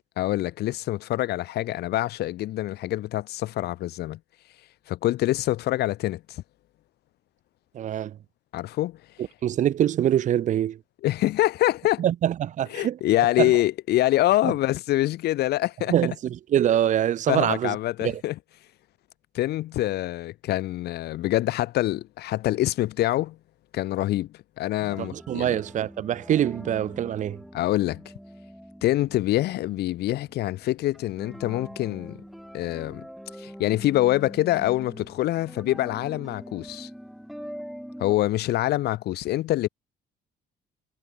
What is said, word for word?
اقول لك لسه متفرج على حاجه، انا بعشق جدا الحاجات بتاعه السفر عبر الزمن. فكنت لسه متفرج على تينت. تمام. عارفه؟ مستنيك تقول سمير وشهير بهير. يعني يعني اه بس مش كده، لا. بس مش كده، اه يعني السفر فاهمك حافظ. عامه. تنت آه، كان آه، بجد، حتى ال... حتى الاسم بتاعه كان رهيب. انا م- اسمه يعني مميز فعلا. طب احكي لي بقى، بتكلم عن ايه؟ اقول لك. تنت بيح... بي... بيحكي عن فكرة ان انت ممكن آم، يعني في بوابة كده اول ما بتدخلها فبيبقى العالم معكوس. هو مش العالم معكوس، انت اللي